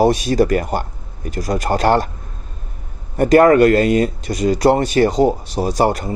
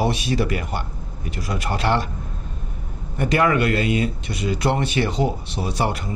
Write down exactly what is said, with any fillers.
潮汐的变化，也就是说潮差了。那第二个原因就是装卸货所造成